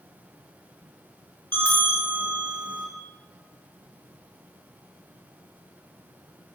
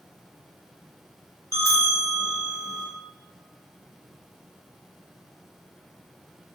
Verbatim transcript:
(no speech)